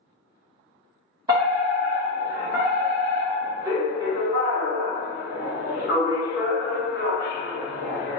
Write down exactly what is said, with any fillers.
Dit is een waarheid. Zo is het in Klaksvík.